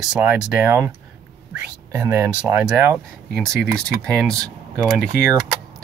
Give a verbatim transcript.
slides down and then slides out. You can see these two pins go into here.